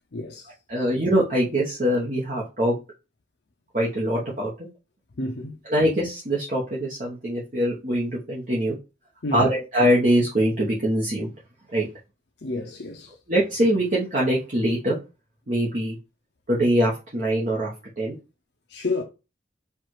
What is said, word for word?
Yes. Uh, you know, I guess uh, we have talked quite a lot about it. Mm-hmm. And I guess this topic is something, if we're going to continue, our Mm-hmm. entire day is going to be consumed, right? Yes, yes. Let's say we can connect later, maybe today after nine or after ten. Sure.